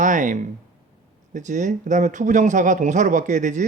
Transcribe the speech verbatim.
time. 그치? 그 다음에 to 부정사가 동사로 바뀌어야 되지.